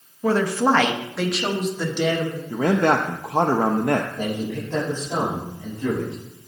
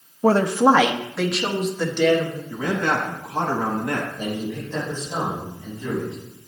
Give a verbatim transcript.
For their flight, they chose the dead. He ran back and caught her around the neck. Then he picked up a stone and threw it.